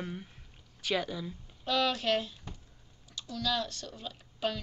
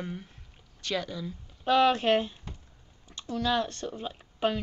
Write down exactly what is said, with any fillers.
um, jet then. Oh, okay. Well, now it's sort of like bone